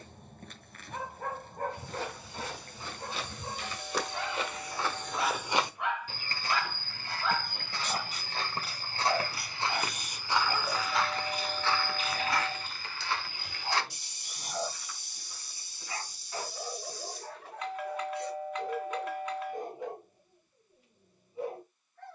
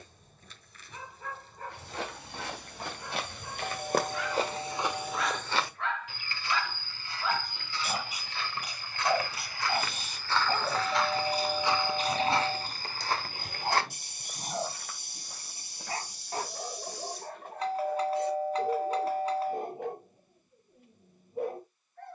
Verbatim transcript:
(no speech)